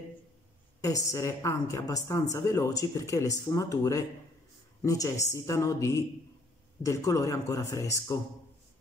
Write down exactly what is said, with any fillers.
essere anche abbastanza veloci perché le sfumature necessitano di, del colore ancora fresco.